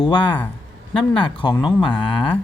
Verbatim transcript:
ว่าน้ำหนักของน้องหมา